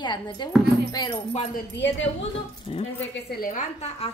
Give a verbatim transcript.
No es de junio, pero cuando el día es de uno, desde que se levanta hasta